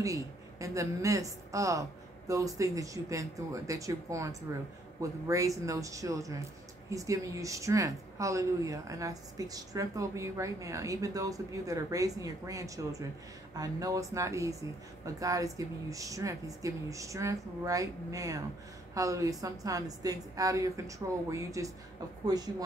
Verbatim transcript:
in the midst of those things that you've been through, that you're going through with raising those children. He's giving you strength. Hallelujah. And I speak strength over you right now. Even those of you that are raising your grandchildren, I know it's not easy, but God is giving you strength. He's giving you strength right now. Hallelujah. Sometimes it's things out of your control where you just, of course, you want